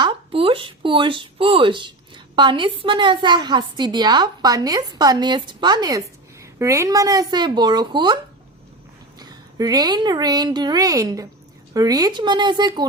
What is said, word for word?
push push push punish মানে আছে শাস্তি দিয়া পানিশ পানিশড পানিশড ৰেইন মানে আছে বৰষুণ ৰেইন ৰেইনড ৰেইনড ৰিচ মানে আছে